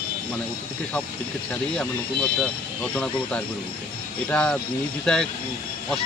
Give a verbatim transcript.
মানে অতীতকে সব দিকে ছাড়িয়ে আমরা নতুন একটা রচনা করবো তার বুকে। এটা নির্দ্বিধায়